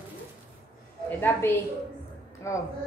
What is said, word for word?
É da B. Ó.